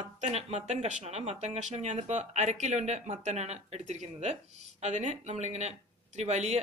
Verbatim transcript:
മത്തൻ മത്തൻ കഷ്ണമാണ്. മത്തൻ കഷ്ണം ഞാനിപ്പോൾ അര കിലോന്റെ മത്തനാണ് എടുത്തിരിക്കുന്നത്. അതിന് നമ്മളിങ്ങനെ ഇത്തിരി വലിയ